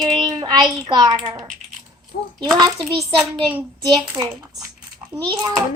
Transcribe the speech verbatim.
dream, I got her. You have to be something different. You need help?